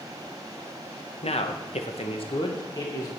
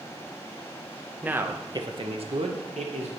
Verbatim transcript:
Now, everything is good, it is